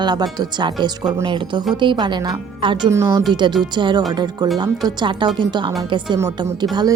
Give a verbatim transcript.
আবার তো চা টেস্ট করবো না, এটা তো হতেই পারে না। তার জন্য দুইটা দুধ চায়েরও অর্ডার করলাম। তো চাটাও কিন্তু আমার কাছে মোটামুটি ভালোই